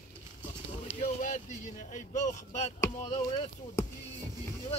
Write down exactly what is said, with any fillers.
الجواد دينا اي بوخ بعد اماره ورسود